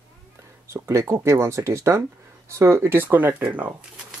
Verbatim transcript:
So click OK once it is done. So it is connected now.